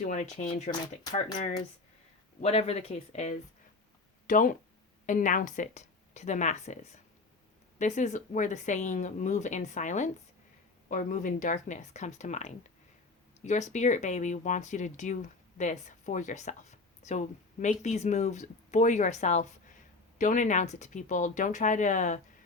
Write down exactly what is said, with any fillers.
you want to change romantic partners, whatever the case is, don't announce it to the masses. This is where the saying, move in silence or move in darkness, comes to mind. Your spirit baby wants you to do this for yourself. So make these moves for yourself. Don't announce it to people. Don't try to